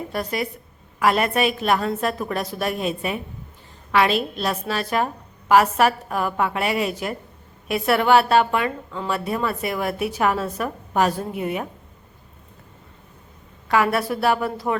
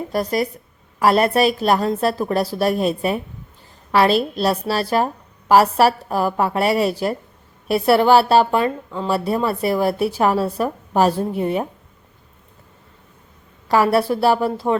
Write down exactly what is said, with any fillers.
तसेच आल्याचा एक लहानसा तुकडासुद्धा घ्यायचा आहे आणि लसणाच्या पाच सात पाकळ्या घ्यायच्या आहेत। हे सर्व आता आपण मध्यम आचेवरती छान असं भाजून घेऊया। कांदासुद्धा आपण थोडा